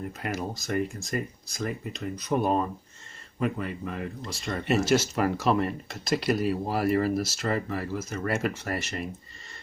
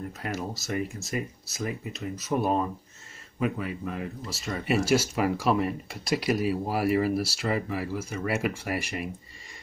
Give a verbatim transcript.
the panel, so you can see, select between full on, wig-wag mode or strobe mode. And just one comment, particularly while you're in the strobe mode with the rapid flashing,